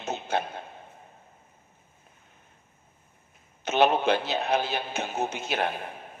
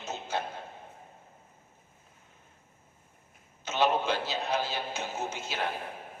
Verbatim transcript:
bukan. Terlalu banyak hal yang ganggu pikiran